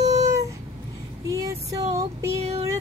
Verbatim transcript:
You're so beautiful.